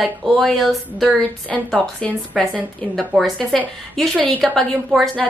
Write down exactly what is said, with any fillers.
like oils, dirts, and toxins present in the pores. Kasi usually, kapag yung pores natin